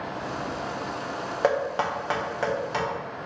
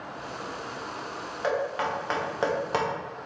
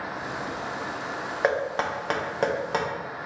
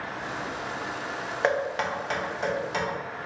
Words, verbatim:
(no speech)